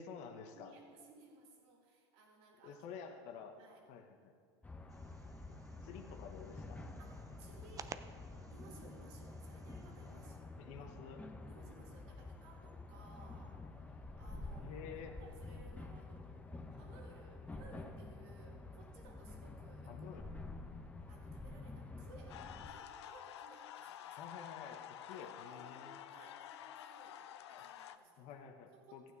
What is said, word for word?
そうなんですか。見えます、見えます。もう、あの、なんで、か、それやったら、ははい。いはいはい。釣りとかどうですか？あ、釣り、いますよ、いますよ。釣れてる方います。いますいます、います。なんか、イカとか、あの、どこでへ釣れるのえっと、ハムール、ハムールっていう、こっちだとすごく、ハムール。あの、食べられない、杖、あの、カニ、カニとか食べるんですよ。はいはいはいはい。そっちで。へえ。はい、あれが食べられる、あの、あ、はいはいはい。男、はいはいはい。高級